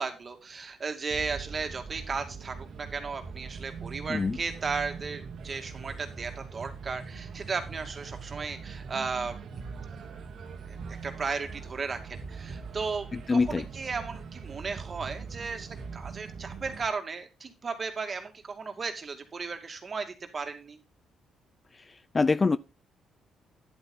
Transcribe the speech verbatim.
লাগলো আ যে আসলে যতই কাজ থাকুক না কেন আপনি আসলে হুম, পরিবারকে তাদের যে সময়টা দেয়াটা দরকার সেটা আপনি আসলে সবসময় আ একটা প্রায়োরিটি ধরে রাখেন। তো একদমই কখনো তাই। কি এমন কি মনে হয় যে আসলে কাজের চাপের কারণে ঠিকভাবে বা এমন কি কখনো হয়েছিল যে পরিবারকে সময় দিতে পারেননি? না দেখুন